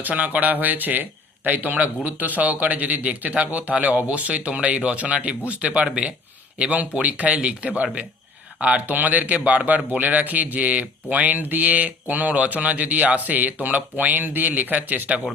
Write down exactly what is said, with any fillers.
রচনা করা হয়েছে, তাই তোমরা গুরুত্ব সহকারে যদি দেখতে থাকো তাহলে অবশ্যই তোমরা এই রচনাটি বুঝতে পারবে এবং পরীক্ষায় লিখতে পারবে। আর তোমাদেরকে বারবার বলে রাখি যে পয়েন্ট দিয়ে কোনো রচনা যদি আসে তোমরা পয়েন্ট দিয়ে লেখার চেষ্টা করবে।